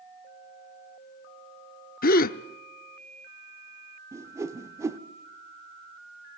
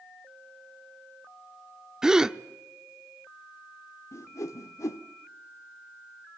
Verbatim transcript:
(no speech)